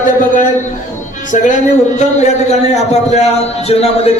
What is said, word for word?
बघाय सगळ्यांनी उत्तम या ठिकाणी आपापल्या जीवनामध्ये